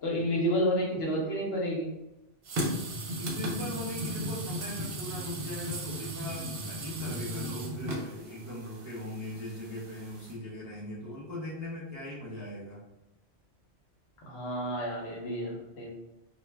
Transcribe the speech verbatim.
तो इनविजिबल होने की जरूरत ही नहीं पड़ेगी। इनविजिबल होने की देखो, समय अगर पूरा रुक जाएगा तो भी थोड़ा अजीब सा लगेगा। लोग एकदम रुके होंगे जिस जगह पे हैं उसी जगह रहेंगे, तो उनको देखने में क्या ही मजा आएगा। हाँ यार, ये भी है।